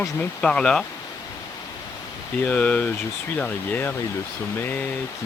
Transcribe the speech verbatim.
Je monte par là et euh, je suis la rivière et le sommet qui